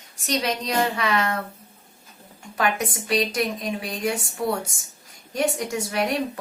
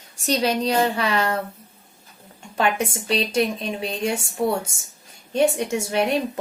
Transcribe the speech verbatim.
See, when you are participating in various sports, yes, it is very important